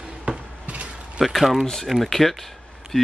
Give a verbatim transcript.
that comes in the kit.